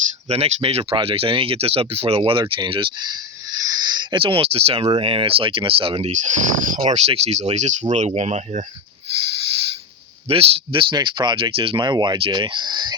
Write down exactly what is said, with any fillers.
the next major project, I need to get this up before the weather changes. It's almost December, and it's like in the seventies or sixties at least. It's really warm out here. This this next project is my Y J,